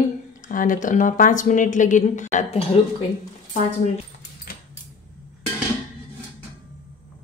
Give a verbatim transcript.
અને તો न पाँच मिनिट लगी हरू कई पाँच मिनिट